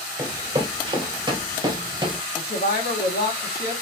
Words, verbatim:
The survivor will lock the ship